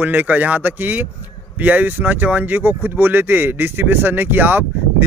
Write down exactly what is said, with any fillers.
बोलने का, यहाँ तक कि पी आई विश्वनाथ चौहान जी को खुद बोले थे डीसीपी सर ने कि आप